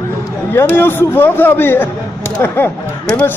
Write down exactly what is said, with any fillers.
Yanıyorsun Fuat abi. Hemen